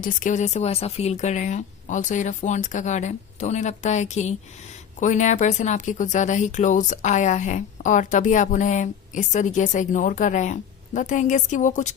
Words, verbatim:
जिसकी वजह से वो ऐसा फील कर रहे हैं। ऑल्सो एट ऑफ वॉन्ड्स का कार्ड है, तो उन्हें लगता है कि कोई नया पर्सन आपके कुछ ज्यादा ही क्लोज आया है और तभी आप उन्हें इस तरीके से इग्नोर कर रहे हैं। द थिंग इज कि वो कुछ